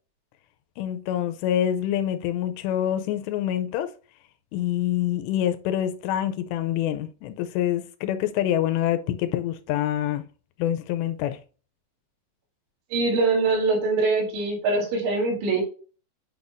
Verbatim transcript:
Entonces le mete muchos instrumentos y, y es, pero es tranqui también. Entonces creo que estaría bueno a ti que te gusta lo instrumental. Sí, lo, lo, lo tendré aquí para escuchar en mi play.